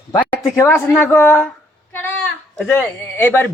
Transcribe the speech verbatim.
বাইরে থেকে আসেন না গো। এই যে এইবার